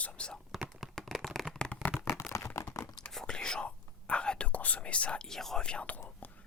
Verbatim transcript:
consomme ça. Il faut que les gens arrêtent de consommer ça, ils reviendront.